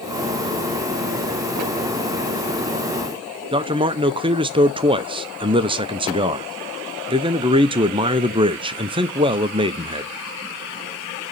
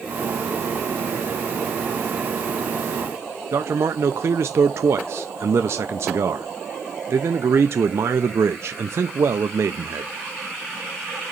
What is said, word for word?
Doctor Martineau cleared his throat twice and lit a second cigar. They then agreed to admire the bridge and think well of Maidenhead.